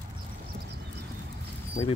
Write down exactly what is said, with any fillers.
Maybe